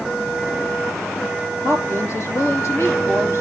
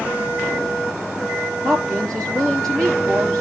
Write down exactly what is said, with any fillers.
Hopkins is willing to meet Forbes